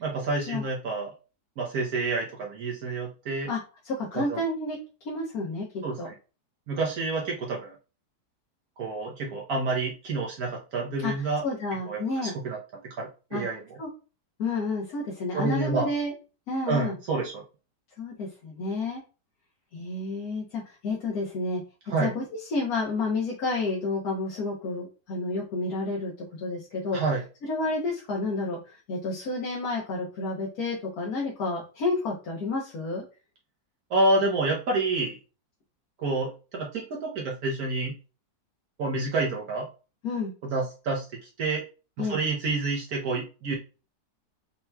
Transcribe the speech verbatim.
やっぱ最新のやっぱ、ま、生成 エーアイ とかの技術によって、あ、そっか、簡単にできますよね、きっと。そうですね。昔は結構多分、こう、結構あんまり機能してなかった部あ、分が、そうだ、結構やっぱね。賢くなったんで、か あ、エーアイ も。そううんうん、そうですね。アナロそういう、まグでうんあうん、うん。そうでしょう。そうですね。ええ、じゃ、えっとですね、じゃ、はい。ご自身は、ま、短い動画もすごく、あの、よく見られるってことですけど、はい。それはあれですか、なんだろう、えっと、数年前から比べてとか、何か変化ってあります？ああ、でもやっぱり、こう、だから TikTok が最初に、こう短い動画うん。を出す出してきて、ま、ええ。それに追随してこう、ゆ